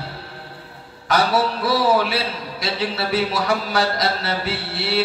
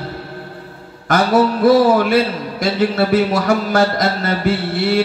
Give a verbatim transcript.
angunggulin Kanjeng Nabi Muhammad an-Nabiyyin